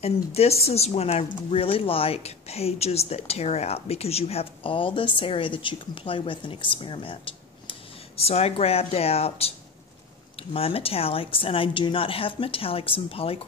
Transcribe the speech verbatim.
And this is when I really like pages that tear out, because you have all this area that you can play with and experiment. So I grabbed out my metallics, and I do not have metallics in polychrome.